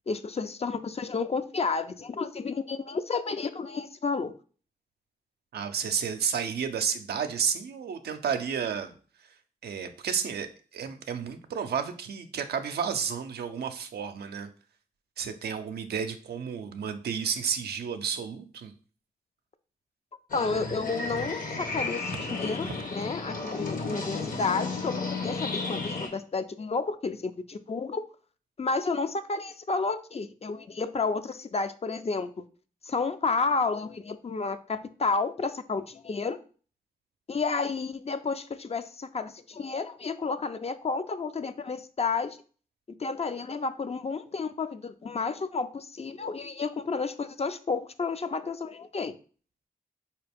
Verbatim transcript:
e as pessoas se tornam pessoas não confiáveis. Inclusive, ninguém nem saberia que eu ganhei esse valor. Ah, você se- sairia da cidade assim ou tentaria. É, porque assim, é, é, é muito provável que, que acabe vazando de alguma forma, né? Você tem alguma ideia de como manter isso em sigilo absoluto? Então, eu, eu não sacaria esse dinheiro, né, aqui na minha cidade. Todo mundo quer saber quantas são da cidade de novo, porque eles sempre divulgam, mas eu não sacaria esse valor aqui. Eu iria para outra cidade, por exemplo, São Paulo, eu iria para uma capital para sacar o dinheiro. E aí, depois que eu tivesse sacado esse dinheiro, eu ia colocar na minha conta, voltaria para minha cidade e tentaria levar por um bom tempo a vida o mais normal possível e ia comprando as coisas aos poucos para não chamar a atenção de ninguém.